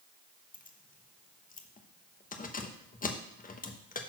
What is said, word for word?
(no speech)